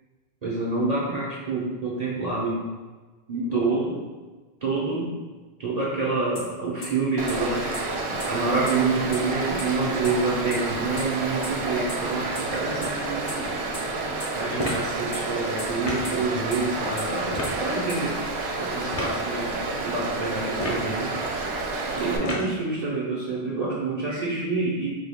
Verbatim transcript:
Coisa não dá pra, tipo, contemplar ali todo, todo, toda aquela, o filme, toda a maravilha do filme uma vez apenas, não, não se vê. Então, realmente, a gente assiste duas, três vezes para ver esse fato que vale a pena. E tem alguns filmes também que eu sempre gosto muito de assistir e